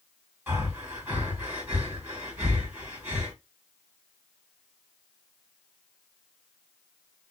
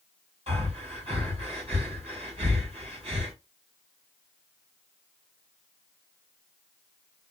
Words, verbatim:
(no speech)